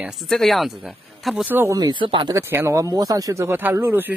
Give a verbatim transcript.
是这个样子的，它不是说我每次把这个田螺摸上去之后，它陆陆续续